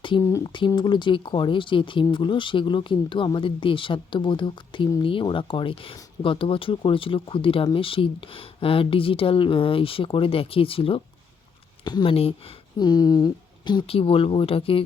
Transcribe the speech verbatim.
Theme থিমগুলো যে করে যে থিমগুলো সেগুলো কিন্তু আমাদের দেশাত্মবোধক থিম নিয়ে ওরা করে। গত বছর করেছিল ক্ষুদিরামের, সেই ডিজিটাল ইসে করে দেখিয়েছিল, মানে কি বলবো এটাকে,